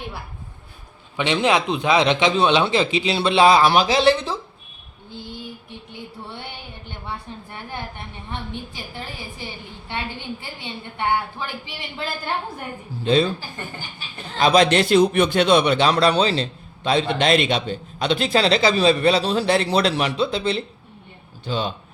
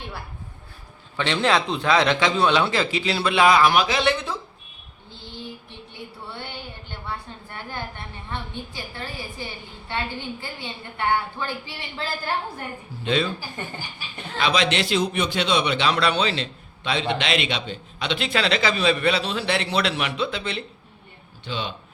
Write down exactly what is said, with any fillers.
પણ એમને આ તું જા રકાબી ઓલા શું કહેવાય કીટલીને બદલે આમાં કયા લેવી તું ઈ કીટલી ધોય એટલે વાસણ જાજા હતા અને હાવ નીચે તળીએ છે એટલે કાઢવીને કરવી એમ કરતા થોડીક પીવીને બળતરા હું જાજી જોયું આ બા દેશી ઉપયોગ છે તો પણ ગામડામાં હોય ને તો આવી રીતે ડાયરેક્ટ આપે આ તો ઠીક છે ને રકાબીમાં આપે પહેલાં તો હું છે ને ડાયરેક્ટ મોઢે જ માનતો તપેલી જો